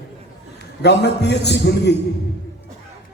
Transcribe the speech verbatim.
गाव में पीएचसी खुल गई।